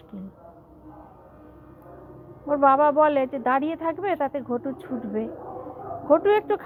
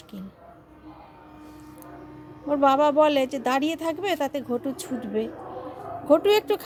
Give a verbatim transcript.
মুশকিল। ওর বাবা বলে যে দাঁড়িয়ে থাকবে তাতে ঘটু ছুটবে। ঘটু একটু